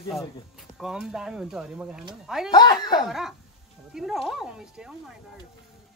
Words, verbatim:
कम दामी हुन्छ हरिमका खानु हैन तिम्रो हो होमस्टे हो माइ गॉड